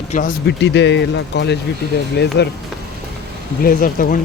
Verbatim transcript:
Class ಬಿಟ್ಟಿದೆ, ಎಲ್ಲ college ಬಿಟ್ಟಿದೆ. ಬ್ಲೇಸರ್ ಬ್ಲೇಸರ್ ತಗೊಂಡು